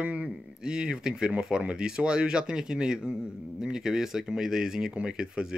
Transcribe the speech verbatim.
E eu tenho que ver uma forma disso. Eu já tenho aqui na, na minha cabeça uma ideiazinha como é que é de fazer.